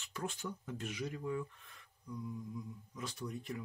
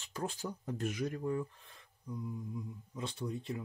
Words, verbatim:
просто обезжириваю растворителем